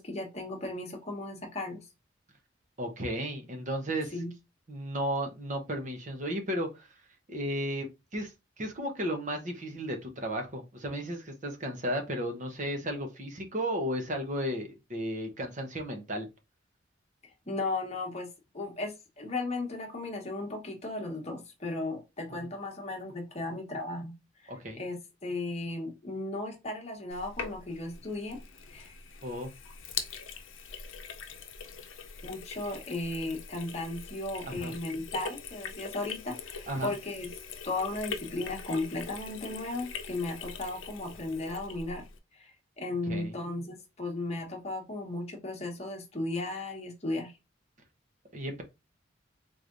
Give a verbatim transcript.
que ya tengo permiso como de sacarlos. Ok, entonces Sí. no, no permissions. Oye, pero eh, ¿qué es, qué es como que lo más difícil de tu trabajo? O sea, me dices que estás cansada, pero no sé, ¿es algo físico o es algo de, de cansancio mental? No, no, pues u- es realmente una combinación un poquito de los dos, pero te Ujú. cuento más o menos de qué va mi trabajo. Ok. Este, no está relacionado con lo que yo estudié Oh, mucho eh, cansancio eh, ajá, mental, que decías ahorita, ajá. porque es toda una disciplina completamente nueva que me ha tocado como aprender a dominar. Ok. Entonces, pues me ha tocado como mucho proceso de estudiar y estudiar. Oye,